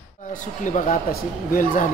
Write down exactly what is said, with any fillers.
सुटली बघा आताशी बेल झाली.